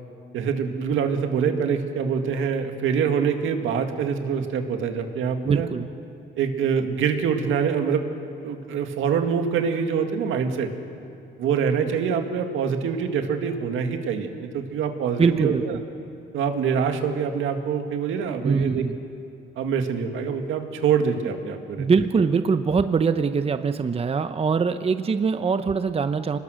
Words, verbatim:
जैसे जो बिल्कुल आप जैसे बोले पहले क्या बोलते हैं फेलियर होने के बाद का जैसे स्टेप होता है जब अपने आप को ना बिल्कुल, एक गिर के उठना है मतलब फॉरवर्ड मूव करने की जो होती है ना माइंडसेट वो रहना ही चाहिए आप में पॉजिटिविटी डेफिनेटली होना ही चाहिए नहीं तो क्योंकि आप पॉजिटिव नहीं बिल्कुल, होगे ना बिल्कुल। तो आप निराश होकर अपने आप को कहीं बोलिए ना अब ये नहीं हुँ। अब मेरे से नहीं हो पाएगा बोल के आप छोड़ दीजिए अपने आप को रहते हुए। बिल्कुल, बिल्कुल, बहुत बढ़िया तरीके से आपने समझाया और एक चीज़ मैं और थोड़ा-सा जानना चाहूँ